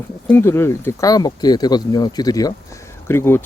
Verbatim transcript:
홍들을 이제 까먹게 되거든요, 쥐들이요. 그리고